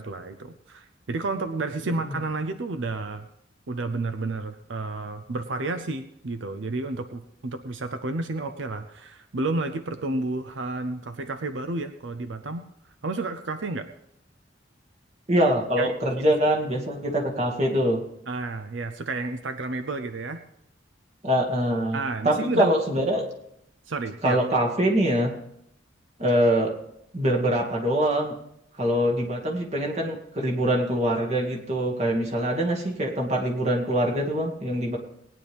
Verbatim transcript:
lah itu. Jadi kalau untuk dari sisi makanan aja tuh udah udah benar-benar uh, bervariasi gitu. Jadi untuk untuk wisata kuliner sini oke okay lah. Belum lagi pertumbuhan kafe-kafe baru ya kalau di Batam. Kamu suka ke kafe nggak? Iya, kalau Ya, kerja kan biasanya kita ke kafe tuh. ah ya suka yang Instagramable gitu ya. Ah, ah. Ah di Tapi sini udah, kalau sebenarnya sorry ya. kalau kafe nih ya eh, beberapa doang. Kalau di Batam sih pengen kan ke liburan keluarga gitu. Kayak misalnya ada nggak sih kayak tempat liburan keluarga tuh bang yang di Batam?